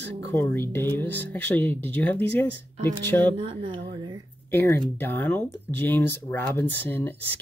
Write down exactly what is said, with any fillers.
Corey Davis. Actually, did you have these guys? Nick uh, Chubb? Not in that order. Aaron Donald, James Robinson,